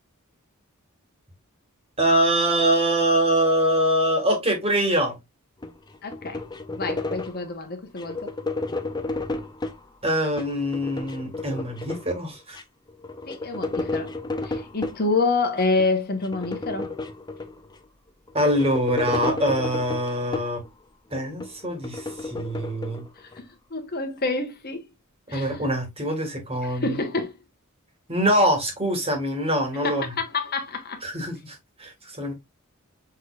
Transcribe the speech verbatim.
Uh, ok, pure io. Ok, vai, vai giù con le domande questa volta. Ehm, è un mammifero? Sì, è un mammifero. Il tuo è sempre un mammifero? Allora, eh, penso di sì. Ma come pensi? Allora, un attimo, due secondi. No, scusami, no, non lo... Scusami.